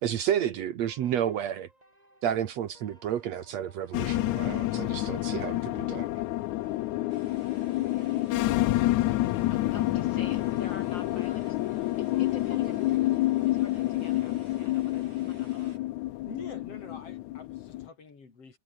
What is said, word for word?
as you say they do, there's no way that influence can be broken outside of revolutionary violence. I just don't see how it could be done. I would just say there are non-violent, if, if depending on who's working together, obviously, I don't want to. Yeah, no, no, no. I, I was just hoping you'd re-